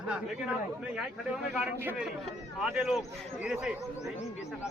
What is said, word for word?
लेकिन आप यहाँ खड़े होंगे, गारंटी है मेरी। आधे लोग धीरे से